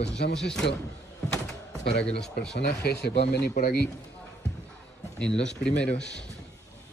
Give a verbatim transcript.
Pues usamos esto para que los personajes se puedan venir por aquí en los primeros